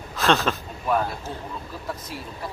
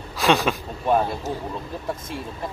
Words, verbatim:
Hôm qua cái vụ nó cướp taxi nó cắt